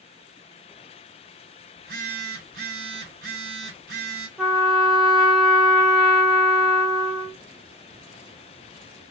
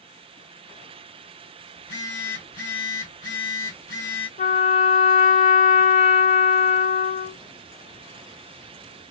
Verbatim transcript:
(no speech)